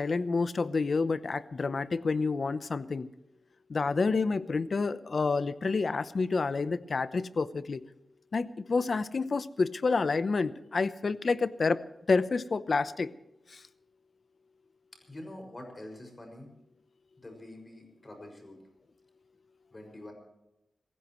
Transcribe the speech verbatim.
silent most of the year but act dramatic when you want something. The other day, my printer uh, literally asked me to align the cartridge perfectly. Like it was asking for spiritual alignment. I felt like a thera- therapist for plastic. You know what else is funny? The way we troubleshoot when device